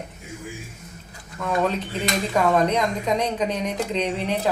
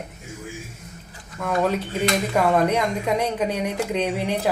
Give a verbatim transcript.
మా వాళ్ళకి గ్రేవీ కావాలి, అందుకనే ఇంకా నేనైతే గ్రేవీనే